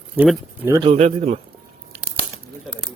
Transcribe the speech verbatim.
Limit, limit, limit, limit,